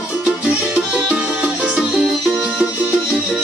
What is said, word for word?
(no speech)